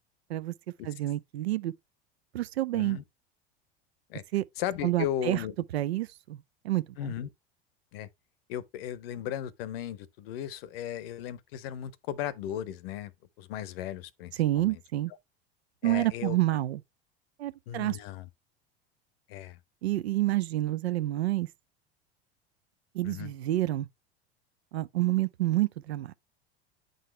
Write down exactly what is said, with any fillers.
Pra você fazer um Isso. equilíbrio para o seu bem. Uhum. É. Você Sabe, estando eu aberto pra isso, é muito bom. Uhum. É. Eu pe eu lembrando também de tudo isso, eh, eu lembro que eles eram muito cobradores, né, os mais velhos Sim, principalmente. sim. Então, Não eh, era por eu mal, era o traço. Não. É. E e imagina, os alemães eles Uhum. viveram, hã, um momento muito dramático.